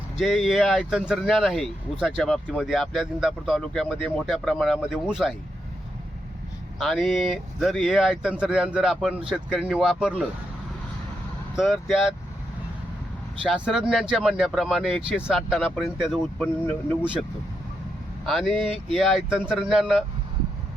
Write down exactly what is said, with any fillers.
जे ए आय तंत्रज्ञान आहे ऊसाच्या बाबतीमध्ये, आपल्या इंदापूर तालुक्यामध्ये मोठ्या प्रमाणामध्ये ऊस आहे आणि जर ए आय तंत्रज्ञान जर आपण शेतकऱ्यांनी वापरलं तर त्यात शास्त्रज्ञांच्या म्हणण्याप्रमाणे एकशे साठ टनापर्यंत त्याचं उत्पन्न निघू शकतं. आणि ए आय तंत्रज्ञान